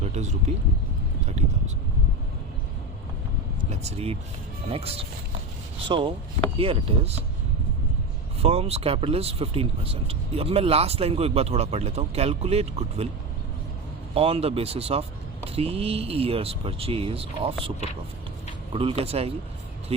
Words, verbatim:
So it is rupee thirty thousand. Let's read next. So here it is. Firm's capital is fifteen percent. अब मैं last line को एक बार थोड़ा पढ़ लेता हूँ. Calculate goodwill on the basis of three years purchase of super profit. Goodwill कैसे आएगी?